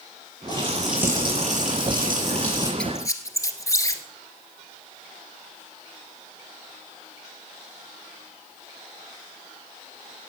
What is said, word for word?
(no speech)